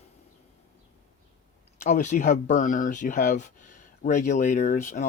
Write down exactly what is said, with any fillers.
obviously you have burners, you have regulators, and